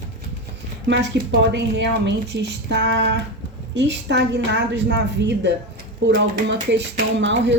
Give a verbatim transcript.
mas que podem realmente estar estagnados na vida por alguma questão mal resolvida.